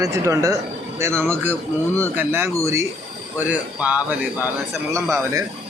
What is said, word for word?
വെച്ചിട്ടുണ്ട്. നമുക്ക് മൂന്ന് കല്ലാങ്കൂരി, ഒരു പാവല് പാവൽ വെച്ചാൽ മുള്ളം പാവല്,